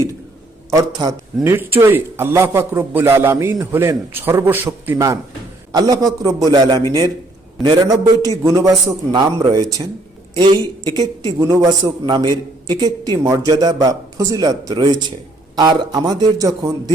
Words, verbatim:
অর্থাৎ নিশ্চয়ই আল্লাহ পাক রব্বুল আলামিন হলেন সর্বশক্তিমান। আল্লাহ পাক রব্বুল আলামিনের নিরানব্বইটি গুণবাচক নাম রয়েছেন। এই এক একটি গুণবাচক নামের এক একটি মর্যাদা বা ফজিলত রয়েছে। আর আমাদের যখন